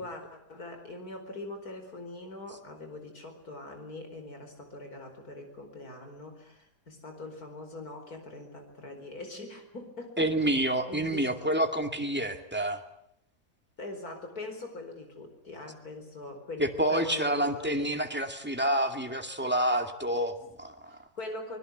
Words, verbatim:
Guarda, il mio primo telefonino avevo diciotto anni e mi era stato regalato per il compleanno. È stato il famoso Nokia trentatré dieci. E il mio, il mio, quello a conchiglietta. Esatto, penso quello di tutti, eh, penso quelli Che poi c'era con... l'antennina che la sfilavi verso l'alto. quello con